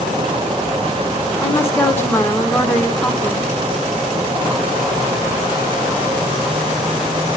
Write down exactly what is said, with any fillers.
I'm a skeleton man. What are you talking?